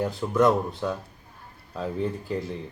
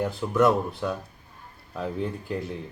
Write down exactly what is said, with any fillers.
R Subra ಅವರು ಸಹ ಆ ವೇದಿಕೆಯಲ್ಲಿ